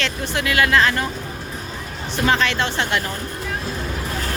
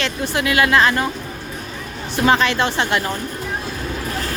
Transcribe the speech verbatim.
Gusto nila na ano, sumakay daw sa ganon.